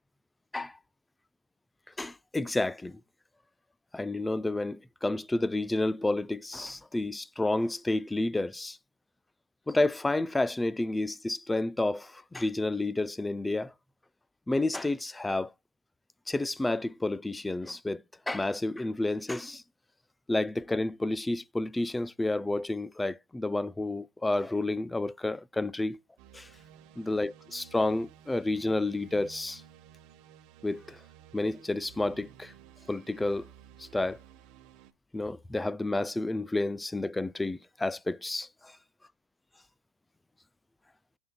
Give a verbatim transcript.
Exactly. And you know, the when it comes to the regional politics, the strong state leaders, what I find fascinating is the strength of regional leaders in India. Many states have charismatic politicians with massive influences, like the current policies politicians we are watching, like the one who are ruling our co- country, the like strong uh, regional leaders with many charismatic political style. You know, they have the massive influence in the country aspects.